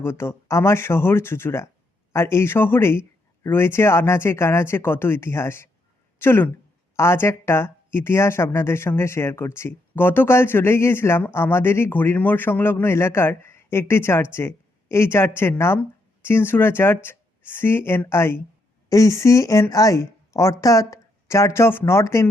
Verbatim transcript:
স্বাগত আমার শহর চুঁচুড়া। আর এই শহরেই রয়েছে আনাচে কানাচে কত ইতিহাস। চলুন আজ একটা ইতিহাস আপনাদের সঙ্গে শেয়ার করছি। গতকাল চলে গিয়েছিলাম আমাদেরই ঘড়ির মোড় সংলগ্ন এলাকার একটি চার্চে। এই চার্চের নাম Chinsurah church C N I. এই সি এন আই অর্থাৎ চার্চ অফ নর্থ